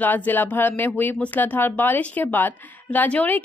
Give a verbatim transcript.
जिला भर में हुई मूसलाधार बारिश के बाद राजौरी